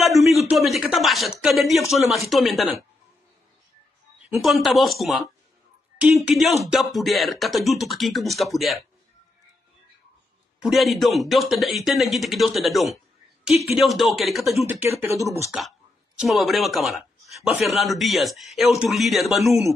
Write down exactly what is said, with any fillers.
domingo tome de kata baixa cada dia que só mais tome entanang encontra vos kuma quem que Deus dá poder kata junto que quem que busca poder poder e dom Deus te dá e tem gente que Deus te dá dom que que Deus dá o que ele kata junto que quer pegador buscar suma problema câmara ba Fernando Dias é outro líder ba Nuno